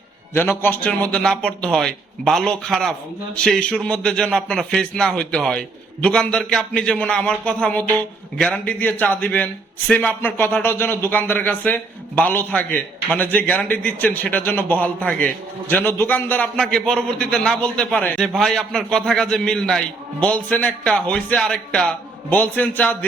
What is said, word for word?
যেন কষ্টের মধ্যে না পড়তে হয়, ভালো খারাপ সেই ইস্যুর মধ্যে যেন আপনারা ফেস না হইতে হয়। দোকানদারকে আপনি যেমন আমার কথা মতো গ্যারান্টি দিয়ে চা দিবেন, সেম আপনার কথাটাও যেন দোকানদারের কাছে ভালো থাকে, মানে যে গ্যারান্টি দিচ্ছেন সেটার জন্য বহাল থাকে, যেন দোকানদার আপনাকে পরবর্তীতে না বলতে পারে যে ভাই আপনার কথা কাজে মিল নাই, বলছেন একটা হয়েছে আরেকটা, বলছেন চা